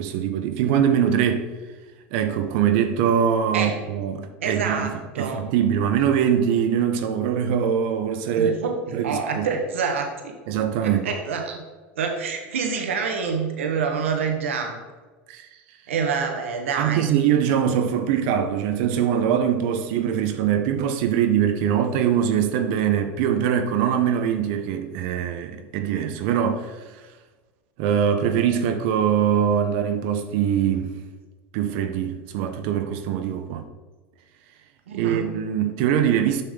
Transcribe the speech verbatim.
questo tipo di... Fin quando è meno tre, ecco, come detto, Eh, è, è esatto. fattibile, ma meno venti noi non siamo proprio forse No, predisposti. attrezzati. Esattamente. Esatto. Fisicamente però non reggiamo. E vabbè, Anche se dai. io, diciamo, soffro più il caldo, cioè nel senso che quando vado in posti, io preferisco andare più in posti freddi perché una volta che uno si veste bene, più, però ecco, non a meno venti perché eh, è diverso, però eh, preferisco ecco, andare in posti più freddi, soprattutto per questo motivo qua. E, Mm. mh, ti volevo dire, vis-